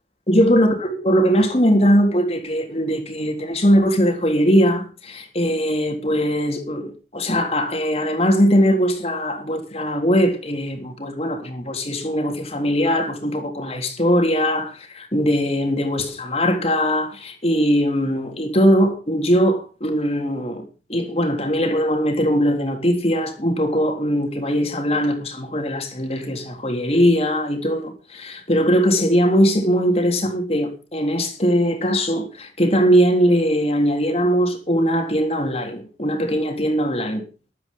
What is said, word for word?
Yo por lo que por lo que me has comentado, pues, de que de que tenéis un negocio de joyería, eh, pues, mm, o sea, a eh, además de tener vuestra vuestra web, eh, pues bueno, como por si es un negocio familiar, pues un poco con la historia de de vuestra marca y, mm, y todo, yo, mm, y bueno, también le podemos meter un blog de noticias, un poco, mm, que vayáis hablando, pues a lo mejor de las tendencias en joyería y todo. Pero creo que sería muy, se- muy interesante en este caso que también le añadiéramos una tienda online, una pequeña tienda online.